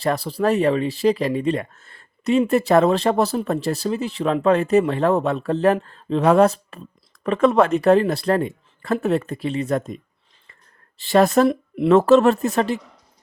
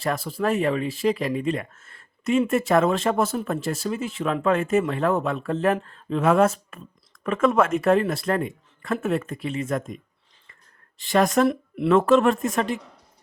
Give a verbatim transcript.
च्या सूचनाही यावेळी शेख यांनी दिल्या. तीन ते चार वर्षापासून पंचायत समिती शिराळपाळ येथे महिला व बालकल्याण विभागास प्रकल्प अधिकारी नसल्याने खंत व्यक्त केली जाते. शासन नोकर भरतीसाठी